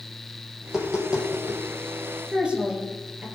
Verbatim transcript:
Personally,